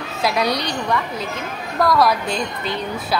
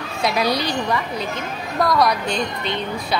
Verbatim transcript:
Suddenly हुआ लेकिन बहुत बेहतरीन।